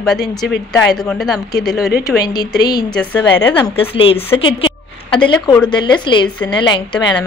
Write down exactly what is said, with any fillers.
അമ്പത് inch width ആയതുകൊണ്ട് നമുക്ക് ഇതിലൊരു ട്വൻറ്റി ത്രീ ഇഞ്ചസ് വരെ നമുക്ക് സ്ലീവ്സ് കിട്ടും. അതിൽ കൂടുതൽ സ്ലീവ്സിന് ലെങ്ത്ത് വേണം